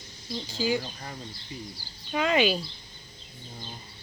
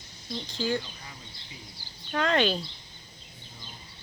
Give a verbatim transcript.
Cute.ใช่